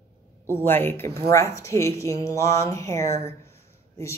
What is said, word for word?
like breathtaking long hair, these